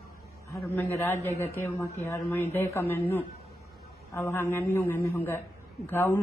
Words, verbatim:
Har mengeraj jaga teu maki har main deh kamen nu. Awang emi hong emi hong ga gaun.